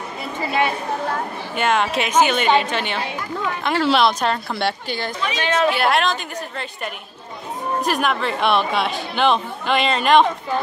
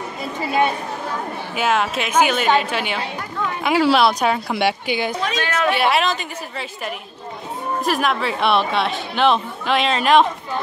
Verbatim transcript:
Internet. Yeah, okay, see you later, Antonio. I'm gonna move my tire and come back. Okay, guys. Yeah, I don't think this is very steady. This is not very, oh gosh. No, no, Aaron, no.